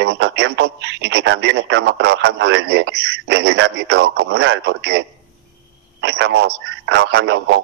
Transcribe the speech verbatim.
en estos tiempos, y que también estamos trabajando desde, desde el ámbito comunal, porque estamos trabajando con